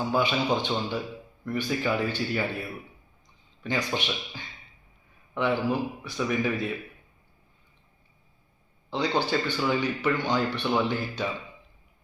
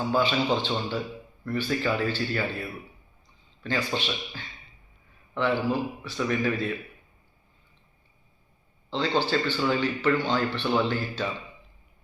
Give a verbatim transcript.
സംഭാഷണം കുറച്ചുകൊണ്ട് മ്യൂസിക് ആടിയത് ചിരി ആടിയത് പിന്നെ എക്സ്പ്രഷൻ, അതായിരുന്നു മിസ്റ്റർ ബീൻ്റെ വിജയം. അതേ കുറച്ച് എപ്പിസോഡുകളിൽ ഇപ്പോഴും ആ എപ്പിസോഡ് വലിയ ഹിറ്റാണ്.